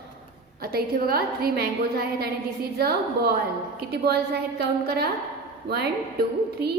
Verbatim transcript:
आता इथे बघा थ्री मँगोज आहेत आणि दिस इज अ बॉल. किती बॉल्स आहेत काउंट करा. One two three